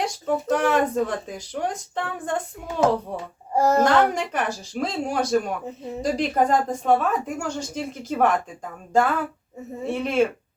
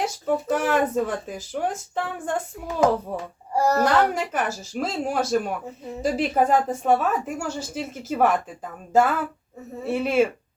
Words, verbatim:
Будеш показувати, щось там за слово. Нам не кажеш. Ми можемо тобі казати слова, а ти можеш тільки кивати там, да? Ілі